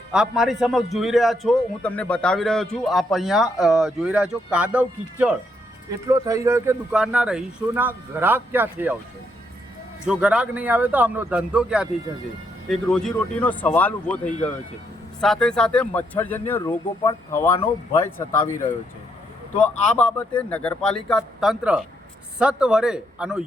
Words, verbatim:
આપ મારી સમક્ષ જોઈ રહ્યા છો, હું તમને બતાવી રહ્યો છું. આપ અહીંયા જોઈ રહ્યા છો કાદવ કીચડ એટલો થઈ ગયો કે દુકાનના રહીશોના ગ્રાહક ક્યાંથી આવશે? જો ગ્રાહક નહીં આવે તો આમનો ધંધો ક્યાંથી થશે? એક રોજીરોટીનો સવાલ ઊભો થઈ ગયો છે. સાથે સાથે મચ્છરજન્ય રોગો પણ થવાનો ભય સતાવી રહ્યો છે. તો આ બાબતે નગરપાલિકા તંત્ર સત્વરે આનો